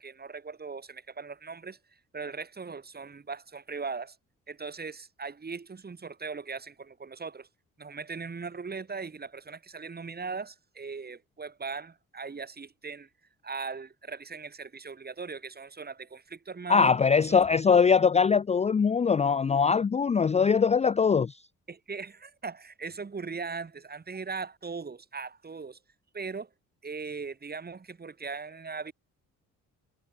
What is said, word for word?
que no recuerdo, se me escapan los nombres, pero el resto son, son privadas. Entonces, allí esto es un sorteo lo que hacen con, con nosotros. Nos meten en una ruleta y las personas que salen nominadas, eh, pues van, ahí asisten, al, realizan el servicio obligatorio, que son zonas de conflicto armado. Ah, pero eso, eso debía tocarle a todo el mundo, no, no a algunos, eso debía tocarle a todos. Es que eso ocurría antes, antes era a todos, a todos, pero eh, digamos que porque han habido